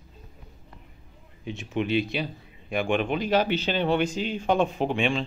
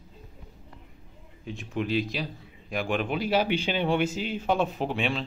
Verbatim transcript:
E de polir aqui, ó. E agora eu vou ligar a bicha, né? Vamos ver se fala fogo mesmo, né?